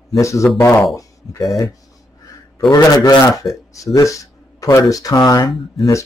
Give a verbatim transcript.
And this is a ball, okay? But we're going to graph it. So this part is time, and this